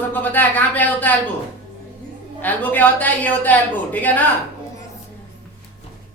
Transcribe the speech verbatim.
सबको पता है कहाँ पे होता है एल्बो? एल्बो क्या होता है? ये होता है एल्बो, ठीक है ना।